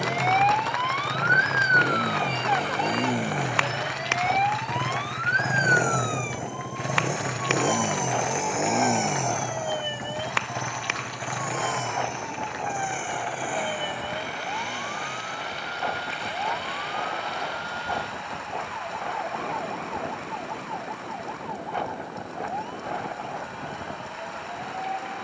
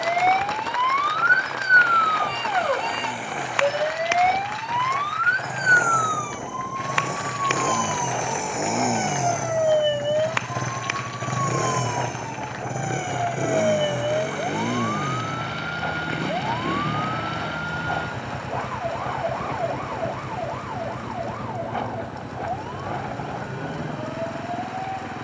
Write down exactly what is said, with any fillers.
(no speech)